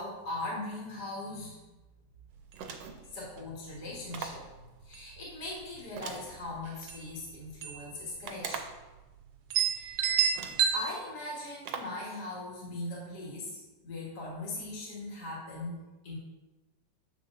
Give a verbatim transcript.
how our dream house supports relationship. It made me realize how much space influences connection. I imagine my house being a place where conversation happen in